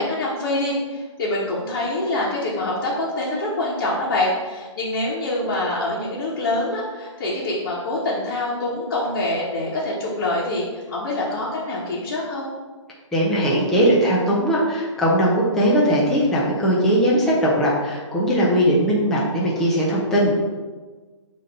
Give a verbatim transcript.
ở Nam Phi đi, thì mình cũng thấy là cái việc mà hợp tác quốc tế nó rất quan trọng đó bạn. Nhưng nếu như mà ở những cái nước lớn á, thì cái việc mà cố tình thao túng công nghệ để có thể trục lợi thì không biết là có cách nào kiểm soát không? Để mà hạn chế được thao túng á, cộng đồng quốc tế có thể thiết lập cái cơ chế giám sát độc lập cũng như là quy định minh bạch để mà chia sẻ thông tin.